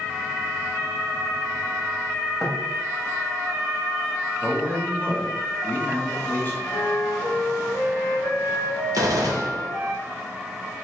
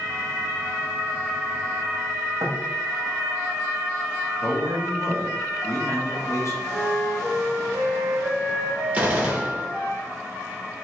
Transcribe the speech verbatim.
Nowhere to go. We handle patients.